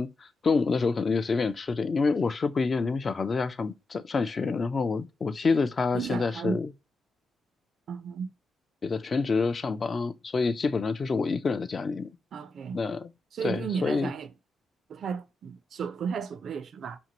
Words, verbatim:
中午的时候可能就随便吃点，因为我是不一样，因为小孩子在家上在上学，然后我我妻子她你现在是想嗯嗯哼也在全职上班，所以基本上就是我一个人在家里面。，OK，那对，所以对你所以来讲也不太嗯所不太所谓是吧？